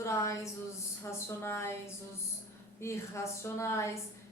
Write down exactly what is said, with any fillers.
naturais, os racionais, os irracionais.